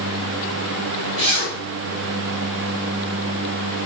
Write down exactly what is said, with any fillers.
(no speech)